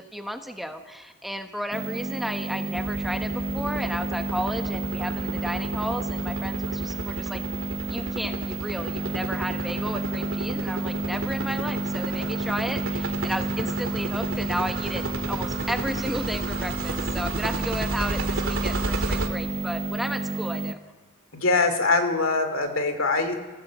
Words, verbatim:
a few months ago. And for whatever reason, I, I never tried it before, and I was at college, and we have them in the dining halls, and my friends was just were just like, you can't be real. You've never had a bagel with green peas? And I'm like, never in my life. So they made me try it, and I was instantly hooked, and now I eat it almost every single day for breakfast. So I'm gonna have to go and have it this weekend for spring break, but when I'm at school, I do. Yes, I love a bagel. I